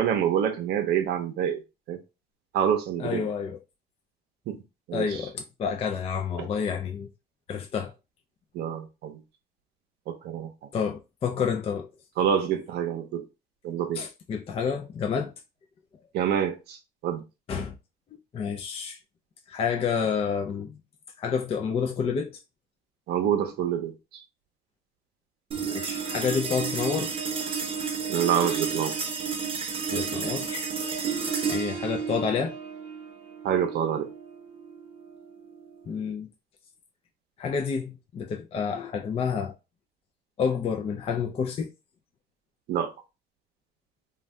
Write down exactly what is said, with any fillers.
لما بقول لك ان هي بعيده عن الباقي، فاهم؟ حاول اوصل لدي. ايوه ايوه ايوه ايوه. ماشي. لا جدع يا عم والله يعني، عرفتها. لا حبيبي، فكر انا في حاجه. طب فكر انت بقى. خلاص جبت حاجه المفروض. يلا بينا. جبت حاجة جماد. جماد. ود. ماشي. حاجة حاجة بتبقى موجودة في كل بيت. موجوده في كل بيت. ماشي. الحاجة دي بتقعد تنور. لا مش بتنور. ما بتنورش. هي حاجة بتقعد عليها. حاجه بتقعد عليها. مم. الحاجة دي بتبقى حجمها أكبر من حجم الكرسي. لا.